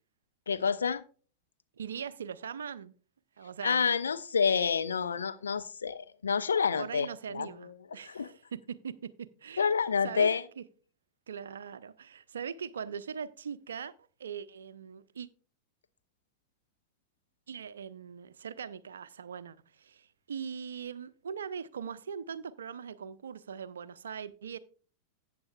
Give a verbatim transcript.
¿Qué cosa? ¿Irías si lo llaman? O sea, Ah, no sé, no, no, no sé. No, yo la por ahí no anoté. se anima. Yo la ¿Sabés anoté. que? Claro. ¿Sabés que cuando yo era chica, eh, y y en, cerca de mi casa, bueno, y una vez, como hacían tantos programas de concursos en Buenos Aires,